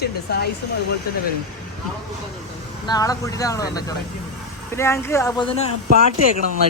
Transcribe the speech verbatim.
സായിസും അതുപോലെ തന്നെ വരും. നാളെ കൂട്ടിട്ടാണല്ലോ വന്നേക്കണേ. പിന്നെ ഞങ്ങൾക്ക് അതുപോലെ തന്നെ പാട്ട് കേൾക്കണം.